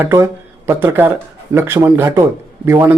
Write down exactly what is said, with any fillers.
घाटोळ, पत्रकार लक्ष्मण घाटोळ, भिवानंद